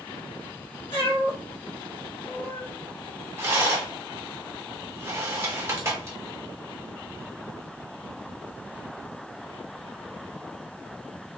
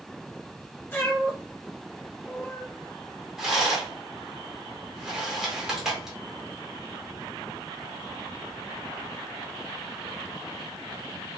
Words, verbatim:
(no speech)